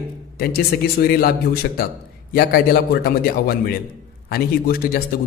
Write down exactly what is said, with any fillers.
त्यांचे सगळे सोयरे लाभ घेऊ शकतात, या कायद्याला कोर्टामध्ये आव्हान मिळेल आणि ही गोष्ट जास्त